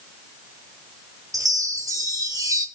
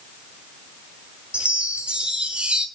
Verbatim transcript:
(no speech)